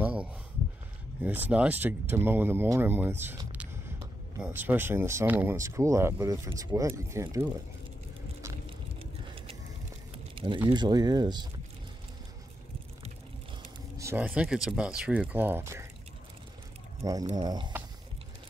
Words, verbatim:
Oh, it's nice to, to mow in the morning when it's, uh, especially in the summer when it's cool out, but if it's wet, you can't do it. And it usually is. So I think it's about three o'clock right now.